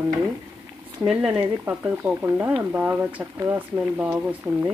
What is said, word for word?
Smell అనేది పక్కకు పోకుండా బాగా చక్కగా స్మెల్ బాగా వస్తుంది.